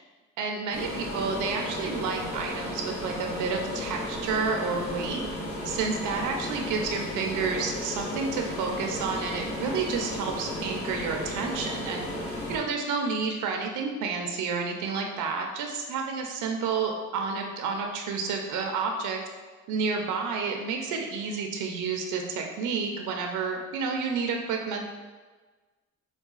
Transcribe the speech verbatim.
And many people, they actually like items with like a bit of texture or weight, since that actually gives your fingers something to focus on and it really just helps anchor your attention. And, you know, there's no need for anything fancy or anything like that. Just having a simple, unob- unobtrusive uh, object nearby, it makes it easy to use this technique whenever, you know, you need a quick